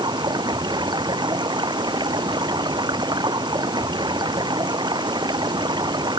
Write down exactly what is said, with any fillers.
(no speech)